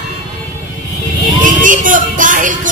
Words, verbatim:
Hindi po dahil